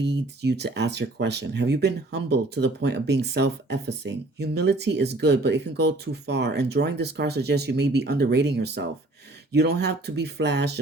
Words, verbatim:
leads you to ask your question. Have you been humble to the point of being self-effacing? Humility is good, but it can go too far. And drawing this card suggests you may be underrating yourself. You don't have to be flash.